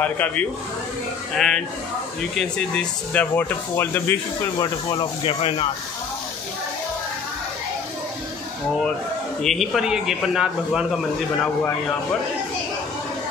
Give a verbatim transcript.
बाहर का view and you can see this the waterfall, the beautiful waterfall of Gepernath. और यहीं पर ये गेपरनाथ भगवान का मंदिर बना हुआ है यहाँ पर।